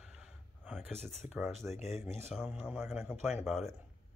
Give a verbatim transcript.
because uh, it's the garage they gave me, so I'm, I'm not going to complain about it.